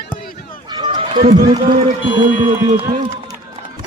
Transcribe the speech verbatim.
খুব সুন্দর একটি গোল দিয়ে দিয়েছে।